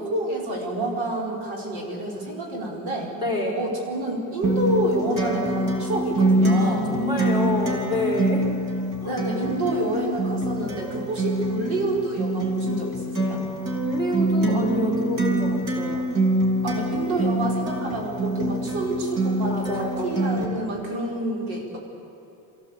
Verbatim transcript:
한국에서 영화관 가신 얘기를 해서 생각이 나는데 네. 어, 저는 인도 영화관에 간 추억이 있거든요. 정말요? 네. 네, 인도 여행을 갔었는데 그 혹시 볼리우드 영화 보신 적 있으세요? 볼리우드? 아니요, 들어본 적 없어요. 아, 인도 영화 생각하면 보통 막 춤추고 막 파티하고 막 그런 게